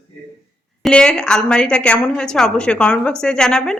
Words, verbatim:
আলমারিটা কেমন হয়েছে অবশ্যই কমেন্ট বক্সে জানাবেন।